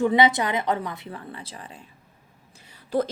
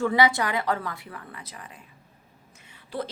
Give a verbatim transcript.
जुड़ना चाह रहे हैं और माफ़ी मांगना चाह रहे हैं।